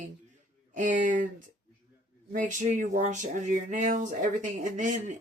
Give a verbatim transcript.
and make sure you wash it under your nails, everything, and then